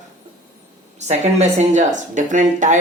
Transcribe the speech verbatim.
second messengers, different types